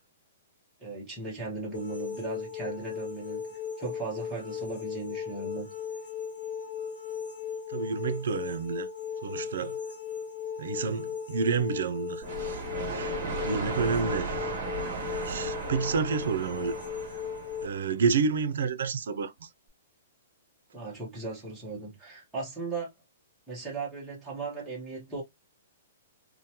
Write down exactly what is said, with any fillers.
Eee, içinde kendini bulmanın, birazcık kendine dönmenin çok fazla faydası olabileceğini düşünüyorum ben. Tabii yürümek de önemli. Sonuçta insan yürüyen bir canlı. Yürümek önemli. Peki sana bir şey soracağım hocam. Ee, gece yürümeyi mi tercih edersin sabah mı? Aa, çok güzel soru sordun. Aslında mesela böyle tamamen emniyetli